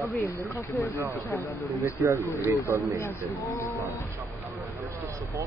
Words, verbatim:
Investiva eventualmente.